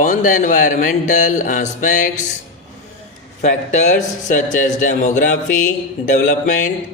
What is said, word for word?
On the environmental aspects, factors such as demography, development,